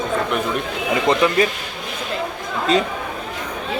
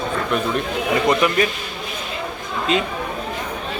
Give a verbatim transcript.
रुपये जोडी आणि कोथिंबीर ती